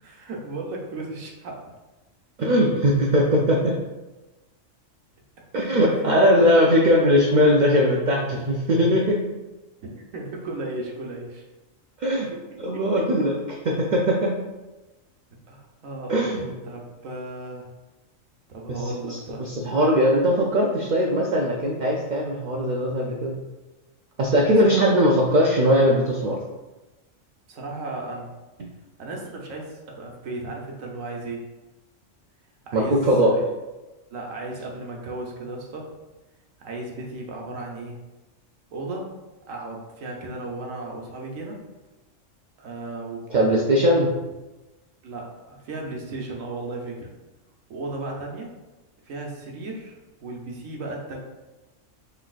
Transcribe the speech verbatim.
بقول لك فلوس الشعب. عارف لا في كام من الشمال داخل من تحت. كل عيش كل عيش. بقول لك. اه طب آه، طب بس هقول لك بس طيب. بس الحوار يعني انت ما فكرتش طيب مثلا انك انت عايز تعمل حوار زي ده قبل كده؟ اصل اكيد مفيش حد ما بصراحة فكرش ان هو يعمل بيته سمارت. بصراحة أنا أنا أصلا مش عايز أبقى في بيت، عارف أنت اللي هو عايز إيه؟ مكوك عايز فضائي. لا، عايز قبل ما أتجوز كده يا اسطى، عايز بيتي يبقى عبارة عن إيه؟ أوضة أقعد فيها كده لو أنا وأصحابي جينا، آه كبلاي و... ستيشن. لا، فيها بلاي ستيشن، اه والله فكرة. وأوضة بقى تانية فيها السرير والبي سي بقى،